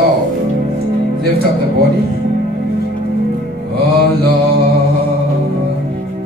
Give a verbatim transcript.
Oh, lift up the body. Oh Lord.